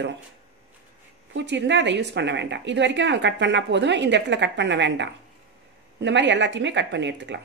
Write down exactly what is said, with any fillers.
பூச்சி இருந்தால் அதை யூஸ் பண்ண வேண்டாம். இது வரைக்கும் கட் பண்ணால் போதும். இந்த இடத்துல கட் பண்ண வேண்டாம். இந்த மாதிரி எல்லாத்தையுமே கட் பண்ணி எடுத்துக்கலாம்.